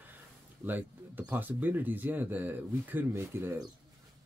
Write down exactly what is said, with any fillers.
like the possibilities, yeah, that we could make it. That